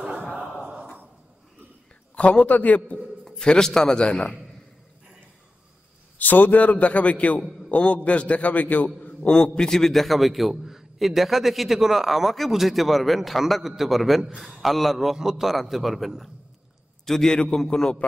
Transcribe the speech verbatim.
ক্ষমতা দিয়ে ফেরেশতা আনা যায় না। সৌদি আরব দেখাবে কেউ, অমুক দেশ দেখাবে কেউ, অমুক পৃথিবী দেখাবে কেউ। এই দেখা দেখিতে কোনো আমাকে বুঝাইতে পারবেন, ঠান্ডা করতে পারবেন, আল্লাহর রহমত তো আর আনতে পারবেন না। যদি এরকম কোনো